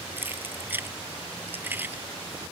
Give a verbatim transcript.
(no speech)